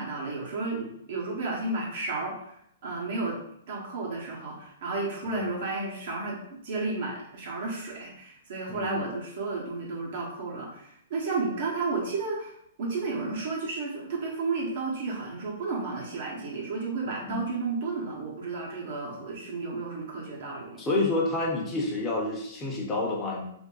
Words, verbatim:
到了，有时候有时候不小心把勺儿呃没有倒扣的时候，然后一出来的时候发现勺上接了一满勺的水，所以后来我的所有的东西都是倒扣了。那像你刚才我记得我记得有人说，就是特别锋利的刀具，好像说不能放到洗碗机里，说就会把刀具弄钝了。我不知道这个和是有没有什么科学道理。所以说，它你即使要是清洗刀的话，